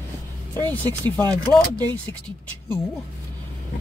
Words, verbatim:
three sixty-five vlog, day sixty-two.